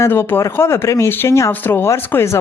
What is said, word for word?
Двоповерхове приміщення австро-угорської